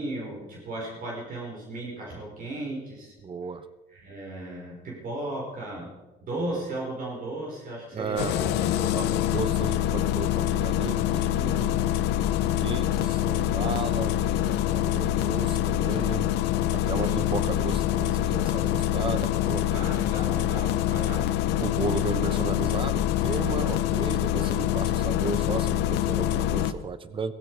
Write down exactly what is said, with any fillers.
Tipo, acho que pode ter uns mini cachorro-quentes, Boa. é, pipoca, doce, algodão doce, acho que seria. É, algodão doce, a gente pode colocar um salgadinho, bala, doce também, até uma pipoca doce que você começar a gostar, dá pra colocar o bolo bem personalizado, crema, ok, depois você passa o sabor só, se você quiser colocar chocolate branco.